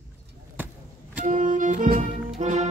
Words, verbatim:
(no speech)